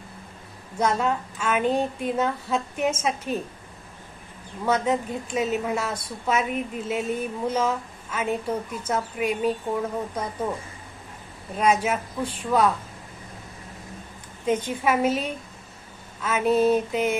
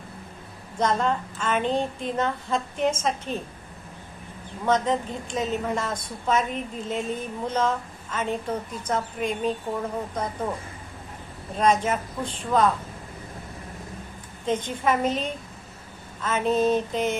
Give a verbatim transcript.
झाला आणि तिनं हत्येसाठी मदत घेतलेली म्हणा, सुपारी दिलेली मुलं आणि तो तिचा प्रेमी कोण होता तो राजा कुशवा, त्याची फॅमिली आणि ते